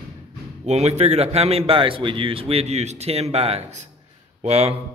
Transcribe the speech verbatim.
when we figured up how many bags we'd use, we had used ten bags. Well,